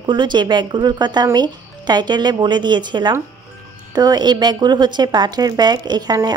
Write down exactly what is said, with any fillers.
গুলো যে ব্যাগগুলোর কথা আমি টাইটেলে বলে দিয়েছিলাম। তো এই ব্যাগগুলো হচ্ছে পাটের ব্যাগ। এখানে